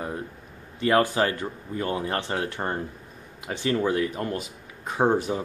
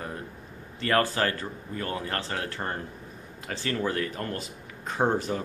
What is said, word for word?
Uh, the outside wheel on the outside of the turn, I've seen where they almost curves over.